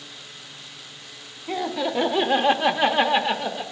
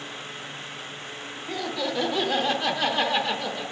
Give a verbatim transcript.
(no speech)